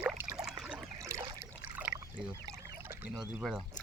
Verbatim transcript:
ఇగో ఈ నొదిలి పెడదాం.